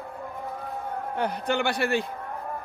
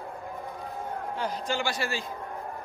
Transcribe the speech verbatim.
চলো বাসায় যাই।